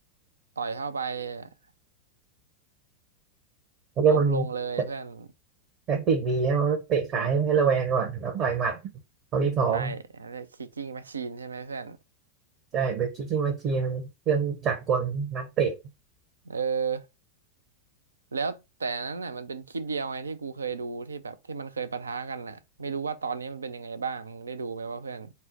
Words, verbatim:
ต่อยเข้าไปแล้วก็มันมีล้มลงเลยเพื่อนแท็กติกดีนะมันเตะขาให้ให้ระแวงก่อนแล้วต่อยหมัดเขาที่ท้องใช่คิกกิ้งแมชชีนใช่ไหมเพื่อนใช่เป็นคิกกิ้งแมชชีนเครื่องจักรกลนักเตะเออแล้วแต่นั้นน่ะมันเป็นคลิปเดียวไงที่กูเคยดูที่แบบที่มันเคยปะทะกันน่ะไม่รู้ว่าตอนนี้มันเป็นยังไงบ้างมึงได้ดูไหมว่าเพื่อน